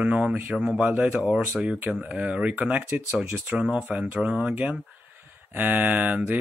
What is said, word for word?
turn on your mobile data, or so you can uh, reconnect it. So just turn off and turn on again. And if